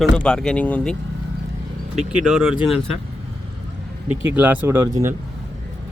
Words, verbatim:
Bargaining ఉంది. Dicky door original sir, dicky glass కూడా original.